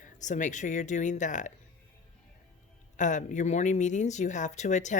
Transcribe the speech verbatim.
So make sure you're doing that. Um, your morning meetings, you have to attend.